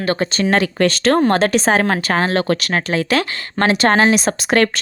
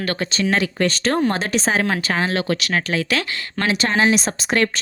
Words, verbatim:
ఒక చిన్న రిక్వెస్ట్, మొదటిసారి మన ఛానల్లోకి వచ్చినట్లయితే మన ఛానల్ని సబ్స్క్రైబ్